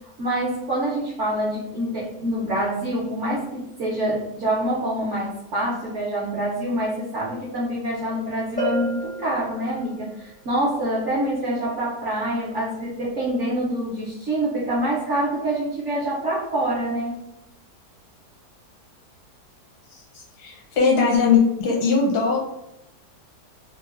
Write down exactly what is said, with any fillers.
Mas quando a gente fala de inte- no Brasil, por mais que seja de alguma forma mais fácil viajar no Brasil, mas você sabe que também viajar no Brasil é muito caro, né, amiga? Nossa, até mesmo viajar para praia, às vezes dependendo do destino, fica mais caro do que a gente viajar para fora, né? Verdade, amiga. E o dólar